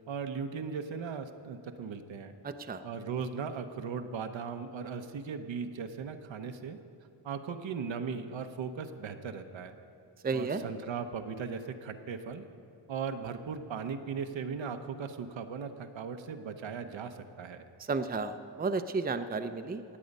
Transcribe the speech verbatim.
और ल्यूटिन जैसे ना तत्व मिलते हैं। अच्छा। और रोज़ ना अखरोट, बादाम और अलसी के बीज जैसे ना खाने से आँखों की नमी और फ़ोकस बेहतर रहता है। सही और है। संतरा, पपीता जैसे खट्टे फल और भरपूर पानी पीने से भी ना आँखों का सूखापन और थकावट से बचाया जा सकता है। समझा। बहुत अच्छी जानकारी मिली।